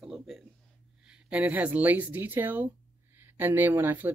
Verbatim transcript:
a little bit. And it has lace detail. And then when I flip